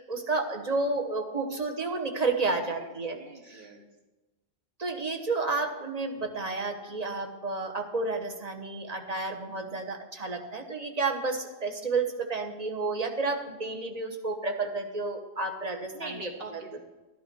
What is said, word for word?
उसका जो खूबसूरती है वो निखर के आ जाती है। Yes, yes. तो ये जो आपने बताया कि आप अ, आपको राजस्थानी अटायर बहुत ज़्यादा अच्छा लगता है, तो ये क्या आप बस फेस्टिवल्स पे पहनती हो या फिर आप डेली भी उसको प्रेफ़र करती हो, आप राजस्थान नहीं, नहीं, जब भी ऑब्वियस जाती हो?